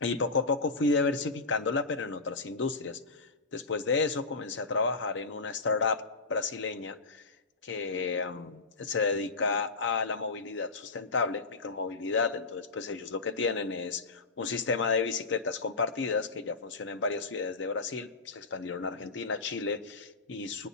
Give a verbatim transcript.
Y poco a poco fui diversificándola, pero en otras industrias. Después de eso comencé a trabajar en una startup brasileña que um, se dedica a la movilidad sustentable, micromovilidad. Entonces, pues ellos lo que tienen es un sistema de bicicletas compartidas que ya funciona en varias ciudades de Brasil, se expandieron a Argentina, Chile y su